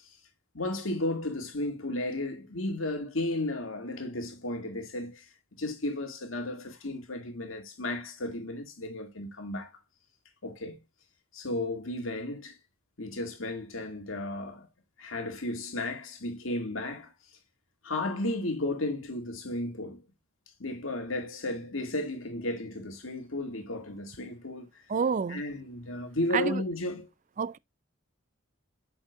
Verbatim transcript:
Once we got to the swimming pool area, we were again uh, a little disappointed. They said, just give us another fifteen, twenty minutes, max thirty minutes, then you can come back. Okay. So we went, we just went and uh, had a few snacks. We came back. Hardly we got into the swimming pool. They uh, that said they said you can get into the swimming pool. We got in the swimming pool, Oh, and uh, we were and all you, enjoy. okay.